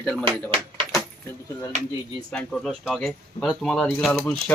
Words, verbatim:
डिजिटलमध्ये डबल. तर दुसरं झालं तुमची जीन्स पॅन्ट टोटल स्टॉक आहे. परत तुम्हाला इकडे आलो पण शर्ट